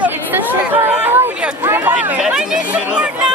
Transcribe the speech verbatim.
It's the shirt. I need support now.